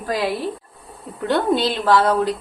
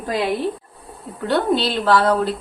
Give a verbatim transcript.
అయిపోయాయి. ఇప్పుడు నీళ్లు బాగా ఉడికి